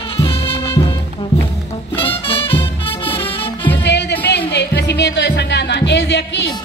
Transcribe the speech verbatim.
De ustedes depende el crecimiento de Sangana. Es de aquí